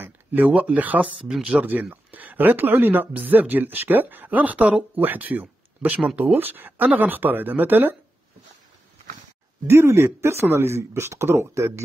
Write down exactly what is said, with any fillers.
اللي هو اللي خاص بالمتجر ديالنا. غيطلعوا لينا بزاف ديال الاشكال، غنختاروا واحد فيهم باش ما نطولش. انا غنختار هذا مثلا، ديروا ليه بيرسوناليزي باش تقدروا تعدلوا